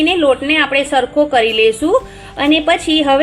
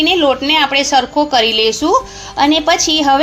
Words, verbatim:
લોટને આપણે સરખો કરી લેશું અને પછી હવે